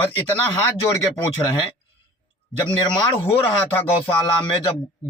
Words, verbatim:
और इतना हाथ जोड़ के पूछ रहे हैं, जब निर्माण हो रहा था गौशाला में, जब